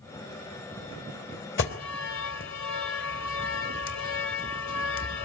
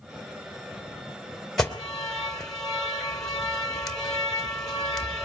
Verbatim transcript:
(no speech)